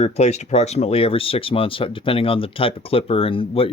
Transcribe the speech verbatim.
replaced approximately every six months, depending on the type of clipper and what